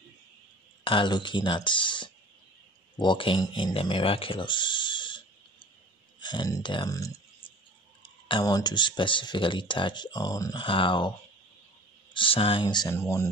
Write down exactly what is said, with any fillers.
are looking at walking in the miraculous, and um, I want to specifically touch on how signs and wonders